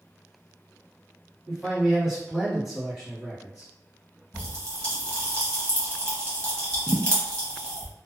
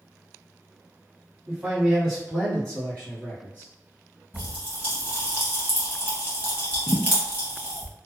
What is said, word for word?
we find we have a splendid selection of records.